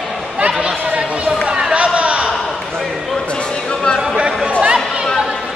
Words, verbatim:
Oggi